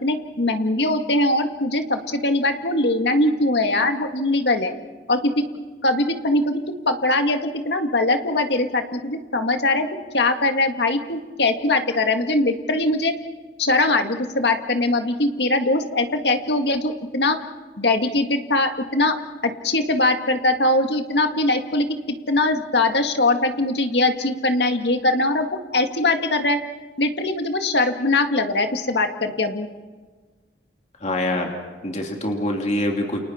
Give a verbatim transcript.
इतने महंगे होते हैं। और तुझे सबसे पहली बात, वो लेना ही क्यों है यार, वो इलीगल है। और किसी कभी भी कहीं पर भी तू पकड़ा गया तो कितना गलत होगा तेरे साथ में। तुझे समझ आ रहा है तू क्या कर रहा है भाई? तू कैसी बातें कर रहा है? मुझे लिटरली मुझे शर्म आ रही है तुझसे बात करने में अभी, कि मेरा दोस्त ऐसा कैसे हो गया जो इतना डेडिकेटेड था, इतना अच्छे से बात करता था, और जो इतना अपनी लाइफ को लेके कितना ज्यादा श्योर था कि मुझे ये अचीव करना है, ये करना है, और अब वो ऐसी बातें कर रहा है। लिटरली मुझे बहुत शर्मनाक लग रहा है तुझसे बात करके अभी। हाँ यार, जैसे तू बोल रही है अभी कुछ